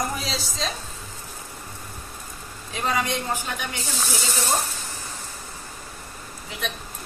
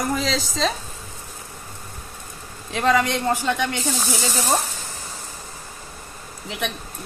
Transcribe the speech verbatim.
হয়ে এসছে। এবার আমি এই মশলাটা আমি এখানে ঢেলে দেবো, যেটা